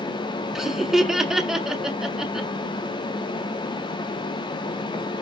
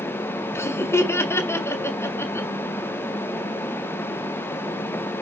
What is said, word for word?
(no speech)